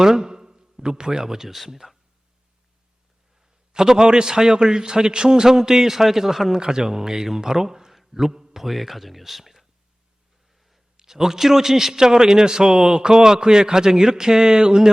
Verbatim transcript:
는 루포의 아버지였습니다. 사도 바울의 사역을 사역에 충성되이 사역했던 한 가정의 이름 바로 루포의 가정이었습니다. 억지로 진 십자가로 인해서 그와 그의 가정이 이렇게 은혜